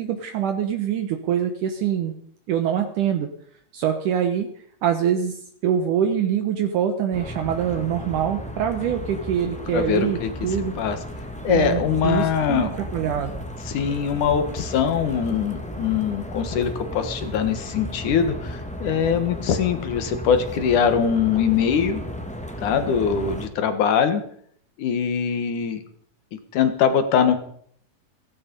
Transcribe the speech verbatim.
liga por chamada de vídeo, coisa que assim, eu não atendo. Só que aí, às vezes, eu vou e ligo de volta, né, chamada normal, para ver o que que ele quer. Para ver o que que se passa. É, uma... Sim, uma opção, um, um conselho que eu posso te dar nesse sentido é muito simples. Você pode criar um e-mail, tá, do, de trabalho e, e tentar botar no